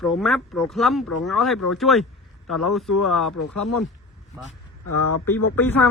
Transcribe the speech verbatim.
pro map pro khăm pro ngáo hay pro chui tao lâu xua pro khăm luôn pi một pi sao